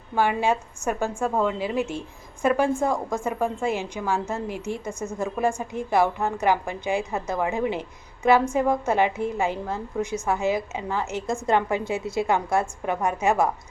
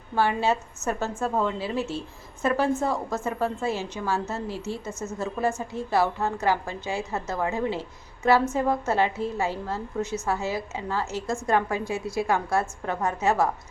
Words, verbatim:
मांडण्यात सरपंच भवन निर्मिती, सरपंच उपसरपंच यांचे मानधन निधी तसेच घरकुलासाठी गावठाण ग्रामपंचायत हद्द वाढविणे, ग्रामसेवक, तलाठी, लाईनमन, कृषी सहाय्यक यांना एकच ग्रामपंचायतीचे कामकाज प्रभार द्यावा,